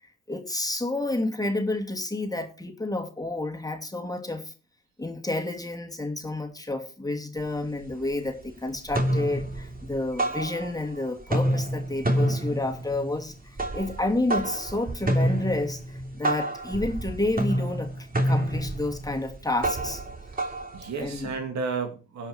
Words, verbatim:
It's so incredible to see that people of old had so much of intelligence and so much of wisdom in the way that they constructed the vision and the purpose that they pursued after was it I mean it's so tremendous that even today we don't ac- accomplish those kind of tasks. Yes, and and uh, uh,